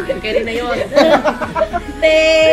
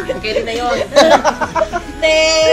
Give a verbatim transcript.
Okay rin na yun.